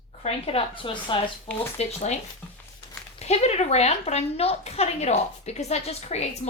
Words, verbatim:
crank it up to a size four stitch length, pivot it around, but I'm not cutting it off because that just creates more